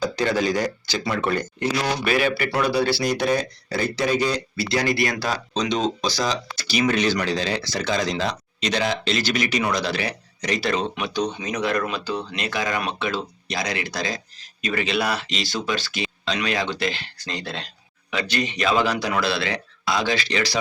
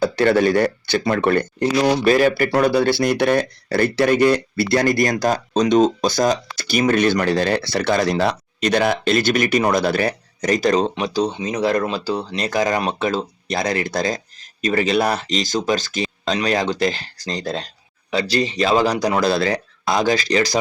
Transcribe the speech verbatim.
ಹತ್ತಿರದಲ್ಲಿದೆ, ಚೆಕ್ ಮಾಡ್ಕೊಳ್ಳಿ. ಇನ್ನು ಬೇರೆ ಅಪ್ಡೇಟ್ ನೋಡೋದಾದ್ರೆ ಸ್ನೇಹಿತರೆ, ರೈತರಿಗೆ ವಿದ್ಯಾನಿಧಿ ಅಂತ ಒಂದು ಹೊಸ ಸ್ಕೀಮ್ ರಿಲೀಸ್ ಮಾಡಿದ್ದಾರೆ ಸರ್ಕಾರದಿಂದ. ಇದರ ಎಲಿಜಿಬಿಲಿಟಿ ನೋಡೋದಾದ್ರೆ ರೈತರು ಮತ್ತು ಮೀನುಗಾರರು ಮತ್ತು ನೇಕಾರರ ಮಕ್ಕಳು ಯಾರ್ಯಾರು ಇರ್ತಾರೆ ಇವರಿಗೆಲ್ಲ ಈ ಸೂಪರ್ ಸ್ಕೀಮ್ ಅನ್ವಯ ಆಗುತ್ತೆ ಸ್ನೇಹಿತರೆ. ಅರ್ಜಿ ಯಾವಾಗ ಅಂತ ನೋಡೋದಾದ್ರೆ ಆಗಸ್ಟ್ ಎರಡ್ ಸಾವಿರದ